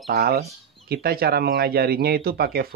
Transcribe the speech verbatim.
kita cara mengajarinya itu pakai